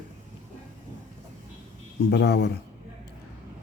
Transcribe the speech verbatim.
बराबर